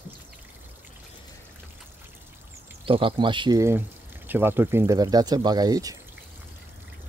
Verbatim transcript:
Toc acum și ceva tulpini de verdeață, bag aici.